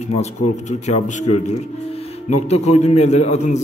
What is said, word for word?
korkutur, kabus gördürür. Nokta koyduğum yerlere adınızı